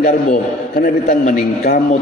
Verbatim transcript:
garbo kana bitang maningkamot